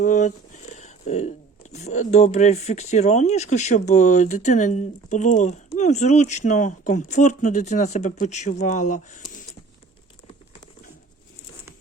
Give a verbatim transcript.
добре фіксувала ніжку, щоб дитині було ну, зручно, комфортно дитина себе почувала.